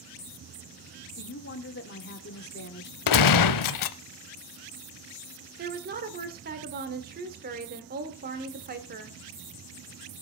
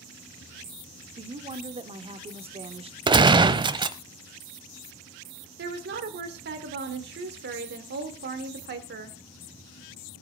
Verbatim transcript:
Do you wonder that my happiness vanished? There was not a worse vagabond in Shrewsbury than old Barney the Piper.